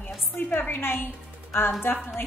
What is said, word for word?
have sleep every night. Um, definitely